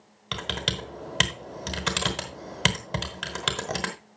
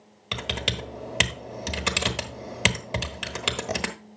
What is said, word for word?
(no speech)